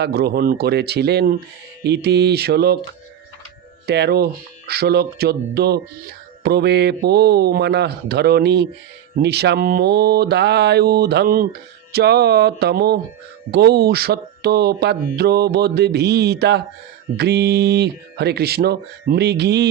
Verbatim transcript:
গ্রহণ করেছিলেন। ইতি শ্লোক তেরো। শ্লোক চোদ্দ। প্রবেপো মানঃ ধরণী নিশাম্যোদায়ুধং চ তমো গৌসত্ত্বপাদ্রবোদ্ভীতা গৃ হরে কৃষ্ণ মৃগী